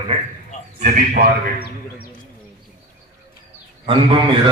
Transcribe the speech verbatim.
ஜெபிப்பார்கள். அன்பும்